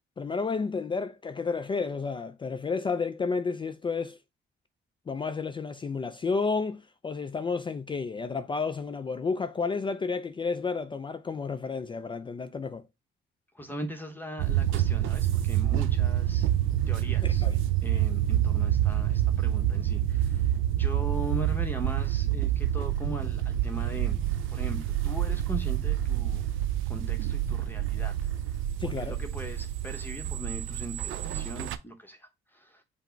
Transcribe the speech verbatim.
Primero voy a entender a qué te refieres. O sea, ¿te refieres a directamente si esto es, vamos a decirlo así, una simulación o si estamos en qué, atrapados en una burbuja? ¿Cuál es la teoría que quieres ver a tomar como referencia para entenderte mejor? Justamente esa es la, la cuestión, ¿sabes? Porque hay muchas teorías Está bien. en, en torno a esta, esta pregunta en sí. Yo me refería más eh, que todo como al, al tema de, por ejemplo, tú eres consciente de tu contexto y tu realidad, Sí, porque es lo claro. que puedes percibir por medio de tus sentidos, visión, lo que sea.